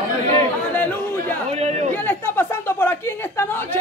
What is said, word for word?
Aleluya. Y Él está pasando por aquí en esta noche.